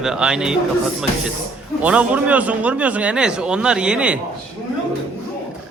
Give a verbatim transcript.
Ve aynayı kapatmak için. Ona vurmuyorsun, vurmuyorsun Enes. Onlar yeni.